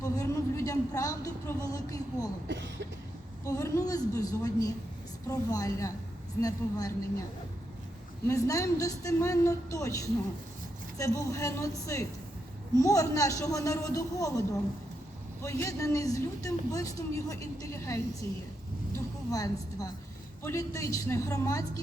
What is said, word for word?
повернув людям правду про великий голод. Повернули з безодні, з провалля, з неповернення. Ми знаємо достеменно точно, це був геноцид, мор нашого народу голодом, поєднаний з лютим вбивством його інтелігенції, духовенства, політичних, громадських